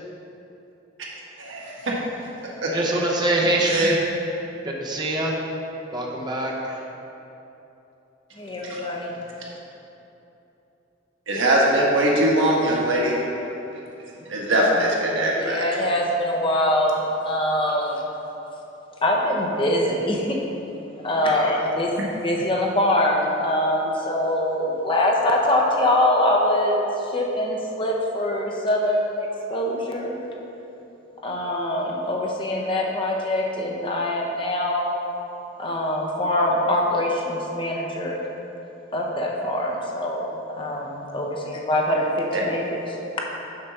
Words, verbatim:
I just want to say, hey Shay, good to see you. Welcome back. Hey everybody. It has been way too long, young lady. It definitely has been that. Yeah, it has been a while. Um, I've been busy. uh, busy, busy on the farm. Um, so last I talked to y'all, I was shipping slips for Southern Exposure. Um, overseeing that project, and I am now um, farm operations manager of that farm. So um, overseeing five hundred fifteen acres.